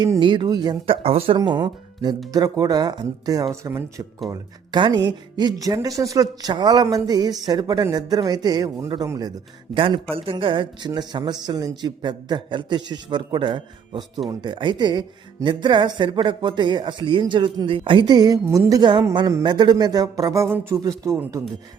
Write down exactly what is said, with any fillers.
నీరు ఎంత అవసరమో నిద్ర కూడా అంతే అవసరమని చెప్పుకోవాలి. కానీ ఈ జనరేషన్స్లో చాలామంది సరిపడా నిద్ర అయితే ఉండడం లేదు. దాని ఫలితంగా చిన్న సమస్యల నుంచి పెద్ద హెల్త్ ఇష్యూస్ వరకు కూడా వస్తూ ఉంటాయి. అయితే నిద్ర సరిపడకపోతే అసలు ఏం జరుగుతుంది? అయితే ముందుగా మన మెదడు మీద ప్రభావం చూపిస్తూ ఉంటుంది.